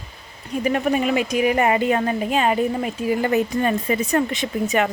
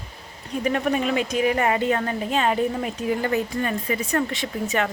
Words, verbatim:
ഇതിനൊപ്പം നിങ്ങൾ material add ചെയ്യാമെന്നുണ്ടെങ്കിൽ add ചെയ്യുന്ന മെറ്റീരിയലിൻ്റെ വെയ്റ്റിനനുസരിച്ച് നമുക്ക് ഷിപ്പിംഗ് ചാർജ്